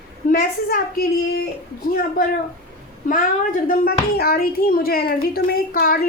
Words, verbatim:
Message आपके लिए। यहाँ पर माँ जगदम्बा की आ रही थी मुझे एनर्जी, तो मैं एक कार्ड